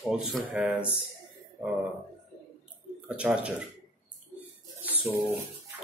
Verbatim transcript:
also has uh, a charger. So